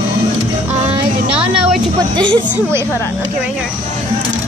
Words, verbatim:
I do not know where to put this. Wait, hold on. Okay, right here.